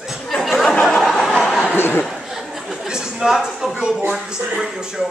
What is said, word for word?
This is not a billboard, this is a radio show.